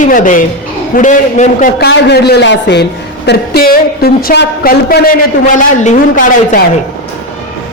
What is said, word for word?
मध्ये पुढे नेमकं काय घडलेलं असेल तर ते तुमच्या कल्पनेने तुम्हाला लिहून काढायचं आहे.